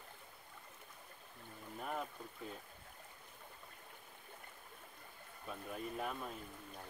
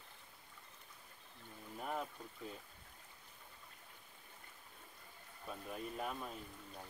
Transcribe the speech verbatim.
No hay nada porque cuando hay lama y la